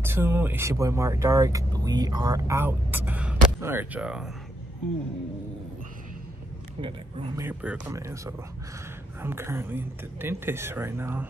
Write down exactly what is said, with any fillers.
It's your boy Mark Dark. We are out. All right, y'all. Ooh, I got that room hair beard coming in, so I'm currently at the dentist right now.